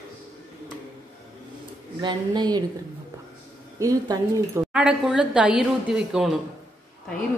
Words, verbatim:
வெண்ணெய் எடுக்கிறேங்கப்பா. இது தண்ணி ஊற்றணும். ஆடைக்குள்ளே தயிர் ஊற்றி வைக்கணும். தயிர்